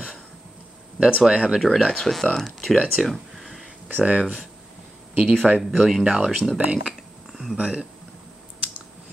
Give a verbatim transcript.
That's why I have a Droid X with uh, two point two, because I have eighty-five billion dollars in the bank, but